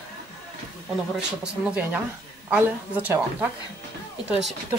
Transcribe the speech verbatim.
o noworoczne postanowienia, ale zaczęłam, tak? I to jest